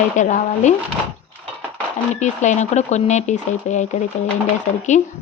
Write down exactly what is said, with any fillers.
అయితే రావాలి. అన్ని పీసులు అయినా కూడా కొన్నే పీస్ అయిపోయాయి ఇక్కడ ఇక్కడ ఎండేసరికి.